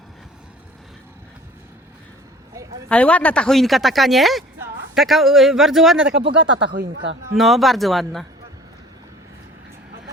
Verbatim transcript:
Ale ładna ta choinka taka, nie? Taka, bardzo ładna, taka bogata ta choinka. No, bardzo ładna.